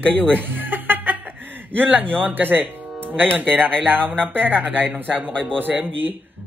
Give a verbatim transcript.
kayo eh. Yun lang yun kasi ngayon kaya kailangan mo ng pera kagaya nung sabi mo kay Boss M G.